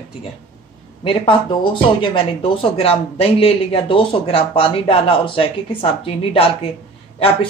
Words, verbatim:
ठीक है, मेरे पास दो सौ ये मैंने दो सौ ग्राम दही ले लिया, दो सौ ग्राम पानी डाला और जायके के साथ चीनी डाल के आप इस